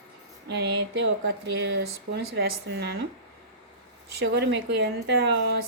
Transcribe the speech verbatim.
నేనైతే ఒక three spoons వేస్తున్నాను. షుగర్ మీకు ఎంత